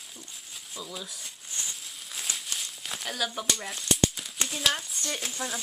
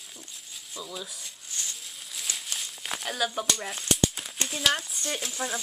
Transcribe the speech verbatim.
Footloose. I love bubble wrap. You cannot sit in front of